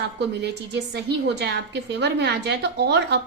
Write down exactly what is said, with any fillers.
आपको मिले, चीजें सही हो जाए, आपके फेवर में आ जाए, तो और